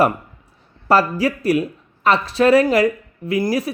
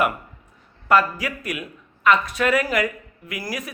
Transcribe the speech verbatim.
അർത്ഥം. പദ്യത്തിൽ അക്ഷരങ്ങൾ വിന്യസിച്ച്